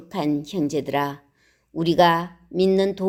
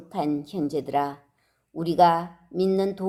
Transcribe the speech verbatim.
한 형제들아, 우리가 믿는 도